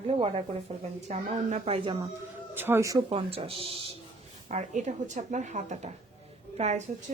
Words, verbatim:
Order করে ফেলবেন। জামা ওন্না পায়জামা ছয়শো পঞ্চাশ। আর এটা হচ্ছে আপনার হাতাটা, প্রাইস হচ্ছে